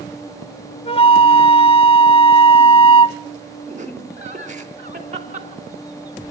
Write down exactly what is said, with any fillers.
(no speech)